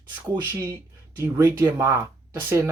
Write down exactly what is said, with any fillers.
school ရှိဒီ rating မှာten